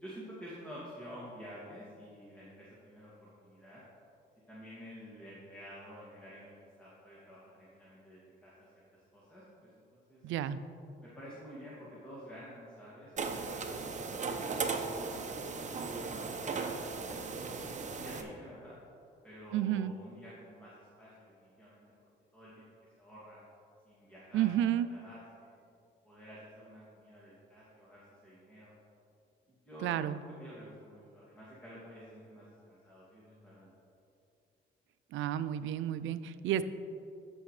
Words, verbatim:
Yo siento que es una opción viable si la empresa tiene la oportunidad, si también el empleado en el área en el que está puede trabajar directamente desde casa ciertas cosas, pues entonces Ya. me parece muy bien porque todos ganan, ¿sabes? Pero Ujú. un día con más espacio definitivamente, porque todo el tiempo que se ahorra sin viajar, sin Ujú. trasladarse, poder hacerse una comida desde casa y ahorrarse ese dinero. Yo Claro. yo le gusta mucho, además de que al otro día se siente más descansado, sí, eso es para mí. Ah, muy bien, muy bien. Y es